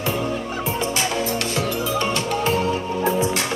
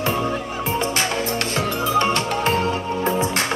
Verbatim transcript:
(no speech)